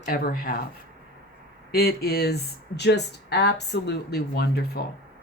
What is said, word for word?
ever have. It is just absolutely wonderful.